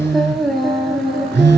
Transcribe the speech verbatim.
around.